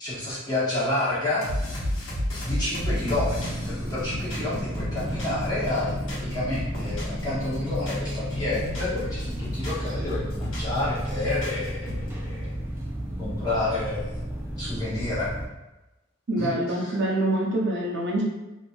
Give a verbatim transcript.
C'è questa spiaggia larga di cinque chilometri, per cui per cinque chilometri puoi camminare a, praticamente accanto al lungomare questa pietta dove ci sono tutti i locali dove puoi mangiare, bere, comprare souvenir. Bello, bello, molto bello.